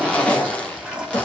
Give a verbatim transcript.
(no speech)